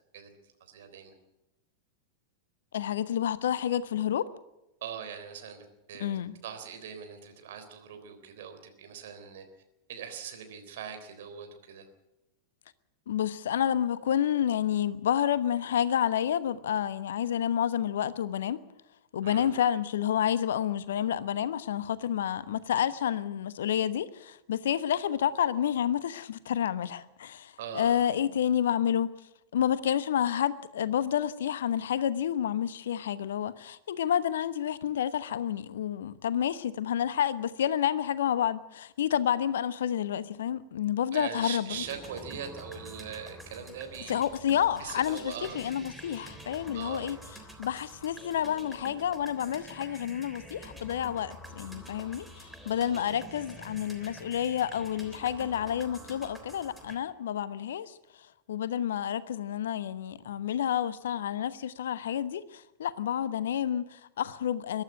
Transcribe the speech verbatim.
الحاجات اللي بتطلع زيها دايمًا. الحاجات اللي باحطها حِجَج في الهروب؟ آه، يعني مثلًا بت إمم. بتلاحظي إيه دايمًا إن أنتِ بتبقي عايزة تهربي وكده أو بتبقي مثلًا إيه الإحساس اللي بيدفعِك لدوّة وكده؟ بُص، أنا لمّا باكون يعني باهرب من حاجة عليّا، بابقى يعني عايزة أنام معظم الوقت وبانام، وبانام إمم. فعلًا مش اللي هو عايزة بقى ومش بانام، لأ بانام عشان خاطر ما ما اتسألش عن المسؤولية دي، بس هي في الآخر بتعُك على دماغي عامةً باضطر أعملها. آه، آه. آآ إيه تاني باعمله؟ ما باتكلمش مع حد، بافضل أصيح عن الحاجة دي وما اعملش فيها حاجة، اللي هو يا جماعة ده أنا عندي واحد، اتنين، تلاتة الحقوني، و طب ماشي، طب هنلحقِك بس يالّا نعمل حاجة مع بعض، ييه طب بعدين بقى أنا مش فاضية دلوقتي، فاهم؟ بافضل يعني الش أتهرب الشكوى ديّة أو ال الكلام ده ص هو صياح، بيحس أنا مش بقى باشتكي، أنا باصيح، فاهم؟ اللي هو آه. إيه، باحسسنيش إن أنا باعمل حاجة وأنا ما باعملش حاجة غير إن أنا باصيح، باضيّع وقت يعني فاهمني؟ بدل ما أركّز عن المسؤولية أو الحاجة اللي عليّا مطلوبة أو كده، لأ أنا ما باعملهاش، وبدل ما أركّز إن أنا يعني أعملها واشتغل على نفسي واشتغل على الحاجات دي، لأ باقعد أنام، أخرج، أ